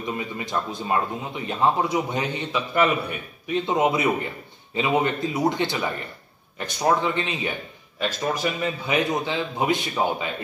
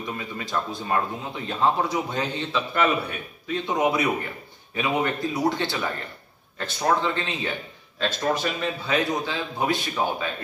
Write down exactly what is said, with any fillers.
तो मैं तुम्हें चाकू से मार दूंगा। तो यहां पर जो भय है ये तत्काल भय, तो ये तो रॉबरी हो गया, यानी वो व्यक्ति लूट के चला गया, एक्सटॉर्ट करके नहीं गया। एक्सटॉर्शन में भय जो होता है भविष्य का होता है,